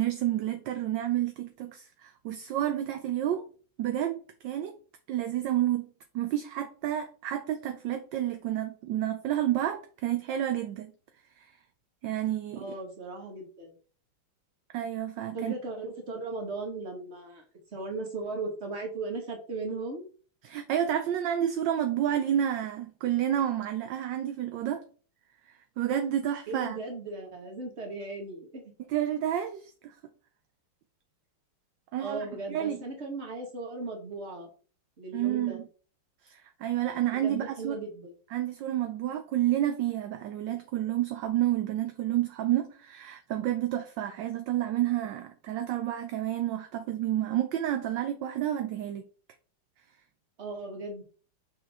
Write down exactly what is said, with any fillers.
نرسم جليتر ونعمل تيك توكس، والصور بتاعت اليوم بجد كانت لذيذة موت. مفيش حتى حتى التكفلات اللي كنا بنغفلها لبعض كانت حلوة جدا يعني. اه بصراحة جدا. ايوه فاكرة فكان. كمان فطار رمضان لما اتصورنا صور واتطبعت وانا خدت منهم. ايوه تعرف ان انا عندي صورة مطبوعة لينا كلنا ومعلقاها عندي في الأوضة، بجد ايه ده تحفة. بجد، لازم ترياني. انت ما شفتهاش؟ انا اه بجد، بس هبعتهالك. انا كمان معايا صور مطبوعة لليوم امم ده. ايوه لا انا عندي بجد بقى حلوة صور، جدا. عندي صورة مطبوعة كلنا فيها بقى، الولاد كلهم صحابنا والبنات كلهم صحابنا، فبجد تحفة. عايزة اطلع منها تلاتة اربعة كمان واحتفظ بيهم، ممكن اطلع لك واحدة واديها لك. اه بجد.